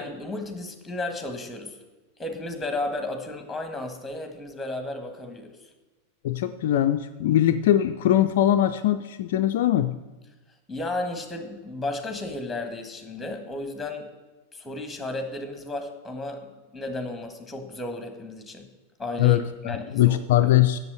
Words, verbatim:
Yani multidisipliner çalışıyoruz. Hepimiz beraber, atıyorum aynı hastaya hepimiz beraber bakabiliyoruz. E çok güzelmiş. Birlikte bir kurum falan açma düşünceniz var mı? Yani işte başka şehirlerdeyiz şimdi. O yüzden soru işaretlerimiz var ama neden olmasın? Çok güzel olur hepimiz için. Aile Evet. hekimler, Üç kardeş